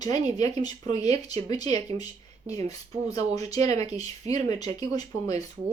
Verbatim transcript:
uczestniczenie w jakimś projekcie, bycie jakimś, nie wiem, współzałożycielem jakiejś firmy czy jakiegoś pomysłu